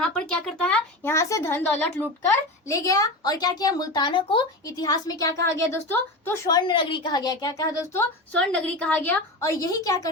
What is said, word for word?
यहाँ पर क्या करता है, यहाँ से धन दौलत लूट कर ले गया और क्या किया, मुल्ताना को इतिहास में क्या कहा गया दोस्तों, तो स्वर्ण नगरी कहा गया। क्या कहा दोस्तों, स्वर्ण नगरी कहा गया। और यही क्या